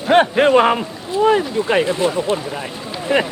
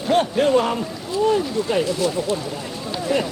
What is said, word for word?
เฮ้ยเฮ้ยว่าทำโอ้ยอยู่ใกล้กันหมดทุกคนก็ได้